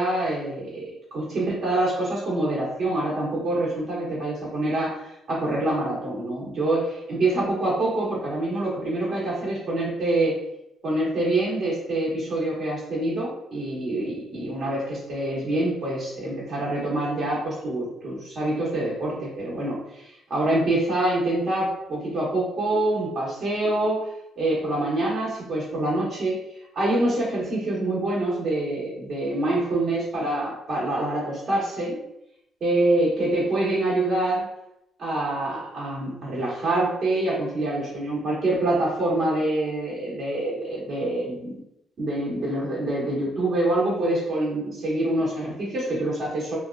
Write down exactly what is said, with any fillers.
eh, co siempre trata las cosas con moderación. Ahora tampoco resulta que te vayas a poner a a correr la maratón, ¿no? Yo empieza poco a poco, porque ahora mismo lo que primero que hay que hacer es ponerte ponerte bien de este episodio que has tenido y y y una vez que estés bien, pues empezar a retomar ya, pues tu tus hábitos de deporte. Pero bueno, ahora empieza, intenta poquito a poco, un paseo, eh, por la mañana, si puedes por la noche. Hay unos ejercicios muy buenos de de mindfulness para para al acostarse, eh, que te pueden ayudar a a a relajarte y a conciliar el sueño. En cualquier plataforma de de de de de de de de YouTube o algo puedes conseguir unos ejercicios que tú los haces solo